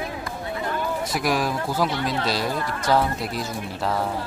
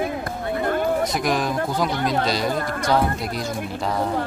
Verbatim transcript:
지금 고성국민들 입장 대기 중입니다.